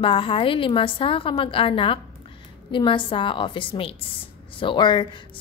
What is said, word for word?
bahay, lima sa kamag-anak, lima sa office mates. So, or